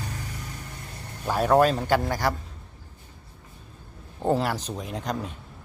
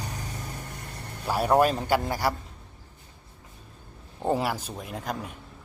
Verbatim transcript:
หลายร้อยเหมือนกันนะครับโอ้งานสวยนะครับนี่